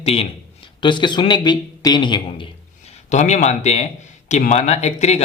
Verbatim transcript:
तीन, तो इसके शून्य भी तीन ही होंगे। तो हम ये मानते हैं कि माना एक त्रिघात